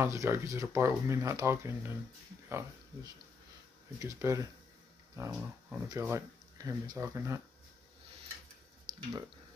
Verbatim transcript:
If y'all get to the part with me not talking, then y'all just, it gets better. I don't know. I don't know if y'all like hearing me talking or not. But